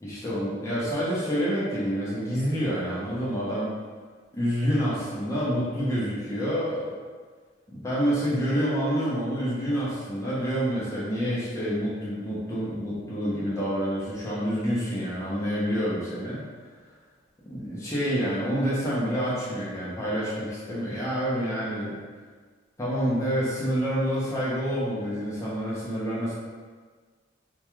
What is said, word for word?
İşte on ya sadece söylemek de değil. Mesela gizliyor yani anladın mı? Adam üzgün aslında, mutlu gözüküyor. Ben mesela görüyorum anlıyorum onu üzgün aslında. Diyorum mesela niye işte mutlu mutlu mutlu gibi davranıyorsun? Şu an üzgünsün yani anlayabiliyorum seni. Şey yani onu desem bile açmıyor yani paylaşmak istemiyor. Ya abi yani tamam evet sınırlarımıza saygılı olmalıyız. İnsanların sınırlarına